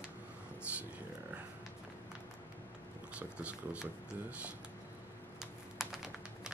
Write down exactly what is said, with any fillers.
Let's see here. Looks like this goes like this.